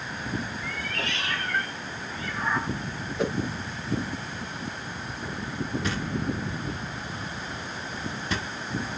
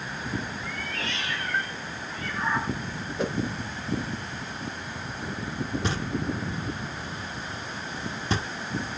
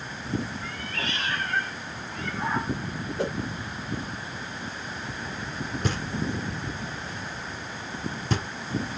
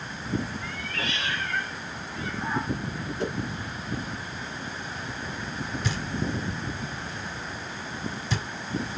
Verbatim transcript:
(no speech)